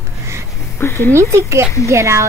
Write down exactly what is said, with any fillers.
You need to get, get out.